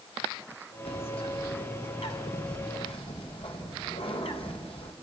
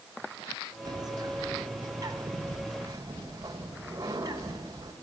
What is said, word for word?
(no speech)